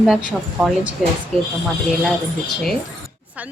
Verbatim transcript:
Back shop college கேர்ள்ஸ்க்கு ஏற்ற மாதிரியெல்லாம் இருந்துச்சு.